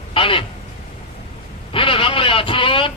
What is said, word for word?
Ali. Bila kamu lihat turun.